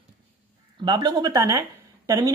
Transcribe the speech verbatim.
अब आप लोगों को बताना है टर्मिनल